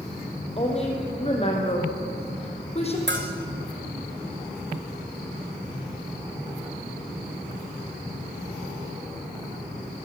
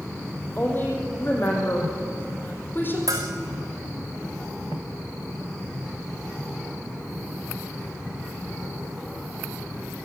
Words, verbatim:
Only remember, we should...